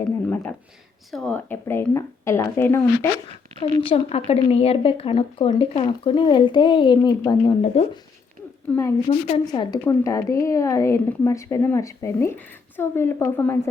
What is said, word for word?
అనమాట. సో ఎప్పుడైనా ఎలాగైనా ఉంటే కొంచెం అక్కడ నియర్ బై కనుక్కోండి, కనుక్కొని వెళ్తే ఏమీ ఇబ్బంది ఉండదు. మ్యాక్సిమం తను సర్దుకుంటుంది, ఎందుకు మర్చిపోయిందో మర్చిపోయింది. సో వీళ్ళ పర్ఫార్మెన్స్